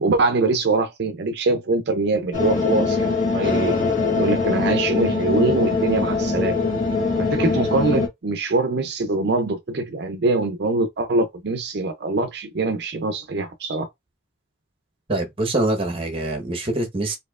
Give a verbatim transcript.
وبعد باريس هو راح فين؟ اديك شايف في انتر ميامي اللي هو خلاص يعني يقول لك انا عايش يومين حلوين والدنيا مع السلامه. ففكره مقارنه مشوار ميسي برونالدو في فكره الانديه، وان رونالدو اتالق وميسي ما اتالقش، دي انا مش شايفها صحيحه بصراحه. طيب بص انا اقول لك على حاجه، مش فكره ميسي